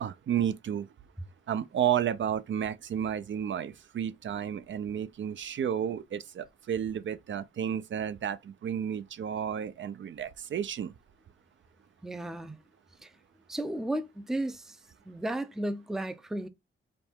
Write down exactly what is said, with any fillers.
Uh, me too. I'm all about maximizing my free time and making sure it's uh, filled with uh, things uh, that bring me joy and relaxation. Yeah. So, what does that look like for you?